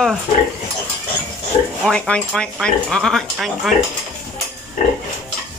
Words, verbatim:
Oink, oink, oink, oink, oink, oink, oink.